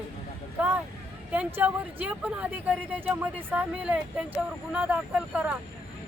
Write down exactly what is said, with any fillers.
काय त्यांच्यावर जे पण अधिकारी त्याच्यामध्ये सामील आहेत त्यांच्यावर गुन्हा दाखल करा.